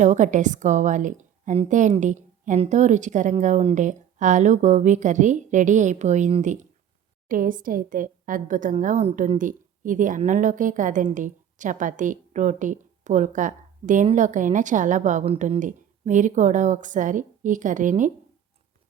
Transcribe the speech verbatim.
Stove కట్టేసుకోవాలి. అంతే అండి, ఎంతో రుచికరంగా ఉండే ఆలు గోబీ కర్రీ రెడీ అయిపోయింది. టేస్ట్ అయితే అద్భుతంగా ఉంటుంది. ఇది అన్నంలోకే కాదండి, చపాతీ, రోటీ, పుల్కా దేనిలోకైనా చాలా బాగుంటుంది. మీరు కూడా ఒకసారి ఈ కర్రీని